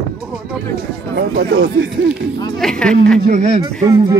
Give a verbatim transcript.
No, nothing. No, but don't move your hands. Don't move your